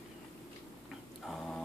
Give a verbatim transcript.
아...